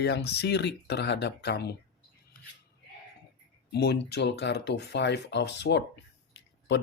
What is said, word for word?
yang sirik terhadap kamu. Muncul kartu Five of Swords.